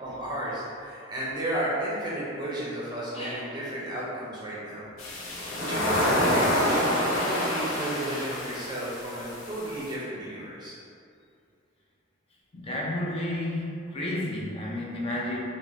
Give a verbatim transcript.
of ours, and there are infinite versions of us getting different outcomes right now. But you know what? Imagine you could live yourself from a totally different universe. That would be crazy. I mean, imagine